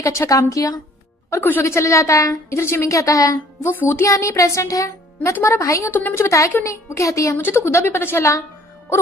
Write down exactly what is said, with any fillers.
एक अच्छा काम किया और खुश होकर चले जाता है। इधर जिमी कहता है वो फूतिया नहीं प्रेसिडेंट है, मैं तुम्हारा भाई हूँ, तुमने मुझे बताया क्यों नहीं? वो कहती है मुझे तो खुदा भी पता चला